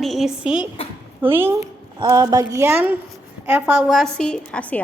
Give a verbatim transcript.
diisi link uh, bagian evaluasi hasil.